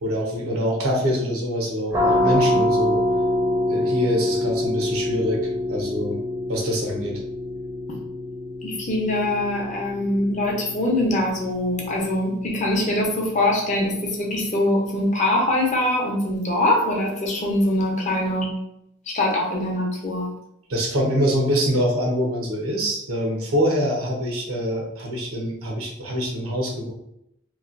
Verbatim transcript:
Oder auch, wie man da auch Cafés oder sowas oder auch Menschen und so. Hier ist es gerade so ein bisschen schwierig, also was das angeht. Wie viele ähm, Leute wohnen denn da so? Also wie kann ich mir das so vorstellen? Ist das wirklich so, so ein paar Häuser und so ein Dorf oder ist das schon so eine kleine Stadt auch in der Natur? Das kommt immer so ein bisschen darauf an, wo man so ist. Ähm, vorher habe ich, äh, habe ich, in- habe ich, habe ich in einem Haus gewohnt.